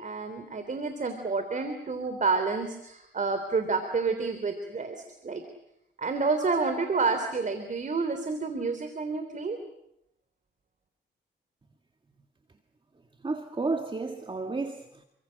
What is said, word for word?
And I think it's important to balance uh, productivity with rest. Like, and also I wanted to ask you, like, do you listen to music when you clean? Of course, yes, always.